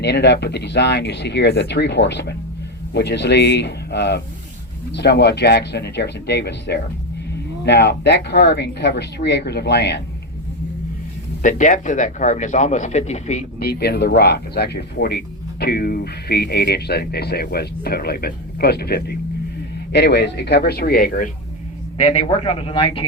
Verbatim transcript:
Ended up with the design you see here, the Three Horsemen, which is Lee, uh, Stonewall Jackson, and Jefferson Davis there. Now, that carving covers three acres of land. The depth of that carving is almost fifty feet deep into the rock. It's actually forty-two feet, eight inches, I think they say it was totally, but close to fifty. Anyways, it covers three acres. Then they worked on it in nineteen